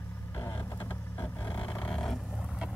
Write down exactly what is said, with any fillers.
(no speech)